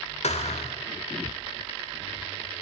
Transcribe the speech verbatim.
(no speech)